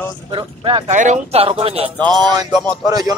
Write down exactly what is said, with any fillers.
Pero, vea, caer en un carro que venía. No, en dos motores yo no.